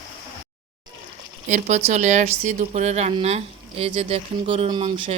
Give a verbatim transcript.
এরপর চলে আসছি দুপুরে রান্না। এই যে দেখেন গরুর মাংস